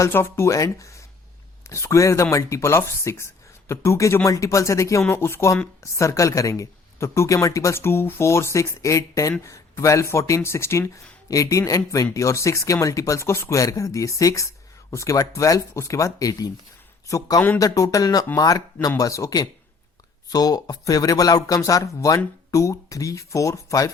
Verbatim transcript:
Of to and square the multiple of six. तो to के जो मल्टीपल्स है देखिए उसको हम सर्कल करेंगे। तो टू के multiples to, four, six, eight, ten, twelve, fourteen, sixteen, eighteen and twenty, और सिक्स के मल्टीपल्स को स्क्वायर कर दिए, सिक्स, उसके बाद ट्वेल्व, उसके बाद eighteen. So count the total mark numbers. Okay, so favourable outcomes are one, to, three, four, five,